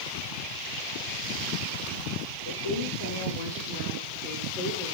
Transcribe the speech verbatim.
Ini saya want now to say